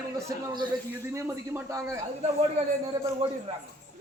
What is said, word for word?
சின்னவங்க பேச்சு எதுவுமே மதிக்க மாட்டாங்க. அதுக்குதான் ஓடுகாலே நிறைய பேர் ஓடிடுறாங்க.